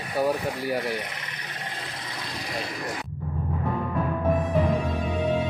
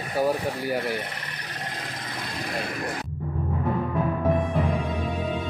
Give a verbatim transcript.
Cover कर लिया गया।